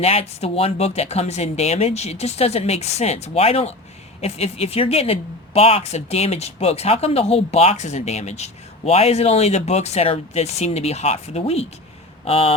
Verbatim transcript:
that's the one book that comes in damaged. It just doesn't make sense. Why don't... If, if, if you're getting a box of damaged books, how come the whole box isn't damaged? Why is it only the books that are that seem to be hot for the week? Um...